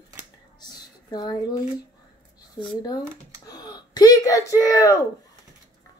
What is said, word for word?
Skyly, Pseudo, Pikachu!